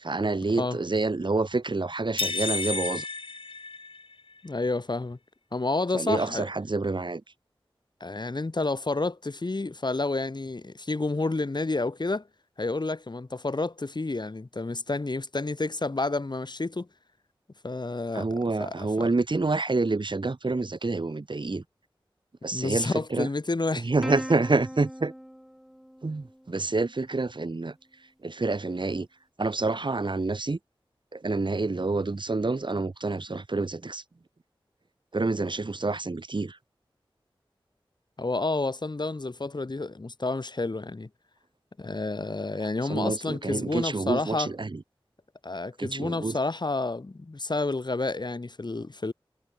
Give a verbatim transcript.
فأنا ليه ط- اه زي اللي هو فكر لو حاجة شغالة أنا ليه أبوظها؟ ايوه فاهمك. اما هو ده فليه صح. أكسر حد زبر معاك؟ يعني انت لو فرطت فيه، فلو يعني في جمهور للنادي او كده هيقول لك ما انت فرطت فيه، يعني انت مستني ايه؟ مستني تكسب بعد ما مشيته. ف... هو ف... ف... هو ال ميتين واحد اللي بيشجعوا بيراميدز أكيد هيبقوا متضايقين، بس هي بالظبط الفكرة. ال ميتين واحد. بس هي الفكرة في إن الفرقة في النهائي. أنا بصراحة أنا عن نفسي، أنا النهائي اللي هو ضد سان داونز أنا مقتنع بصراحة بيراميدز هتكسب. بيراميدز أنا شايف مستوى أحسن بكتير. هو اه هو صن داونز الفترة دي مستواه مش حلو يعني. آه يعني هم سان داونز اصلا ما كان- ما كسبونا كانش موجود في ماتش بصراحة. الأهلي، ما آه كانش كسبونا موجود. بصراحة بسبب الغباء يعني في ال... في